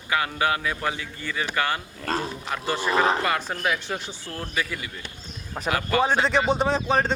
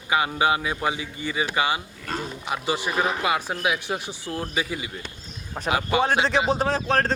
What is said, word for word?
কানটা নেপালি গিরের কান আর দর্শকের পার্সেন্টটা একশো একশো চোর দেখে নিবে কোয়ালিটি দেখে বলতে পারে কোয়ালিটি